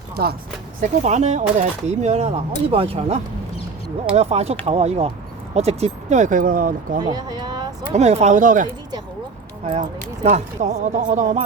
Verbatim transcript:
嗱，石膏板咧，我哋係點樣咧？嗱，呢部係長啦。如果我有快速頭啊，呢、這個我直接，因為佢個六個啊嘛。係啊係啊，咁咪要快好多嘅。你呢隻好咯。係啊，嗱，當我當我當我媽。